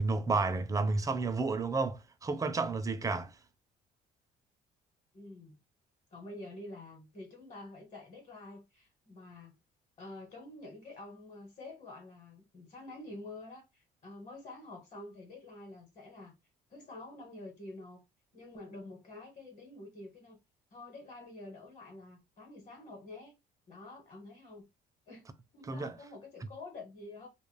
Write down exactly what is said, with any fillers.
nộp bài này là mình xong nhiệm vụ rồi, đúng không? Không quan trọng là gì cả. Ừ. Còn bây giờ đi làm thì chúng ta phải chạy deadline, mà uh, trong những cái ông sếp gọi là sáng nắng chiều mưa đó, uh, mới sáng họp xong thì deadline là sẽ là thứ sáu năm giờ chiều nộp, nhưng mà đùng một cái cái đến buổi chiều cái đâu thôi deadline bây giờ đổi lại là tám giờ sáng nộp nhé. Đó, ông thấy không? Công nhận có một cái sự cố định gì không?